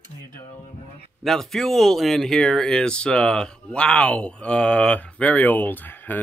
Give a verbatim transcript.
You do it a little more. Now the fuel in here is, uh, wow, uh, very old.